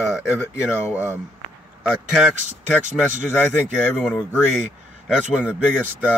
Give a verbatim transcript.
uh, if, you know, um, uh, text, text messages, I think everyone will agree, that's one of the biggest uh,